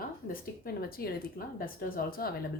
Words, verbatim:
இந்த stick pen வச்சு எழுதிக்கலாம். Dusters also available.